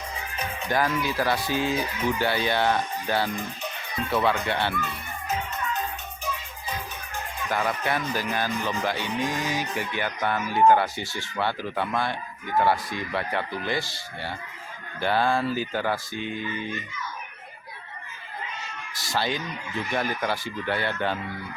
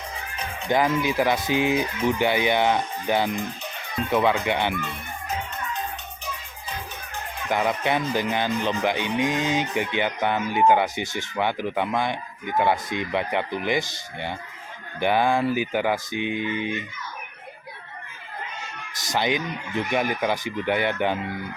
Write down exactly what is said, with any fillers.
dan literasi budaya dan kewargaan. Kita harapkan dengan lomba ini kegiatan literasi siswa, terutama literasi baca tulis ya, dan literasi sains, juga literasi budaya dan